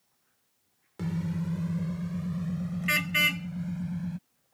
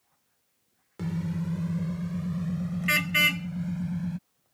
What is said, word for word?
(no speech)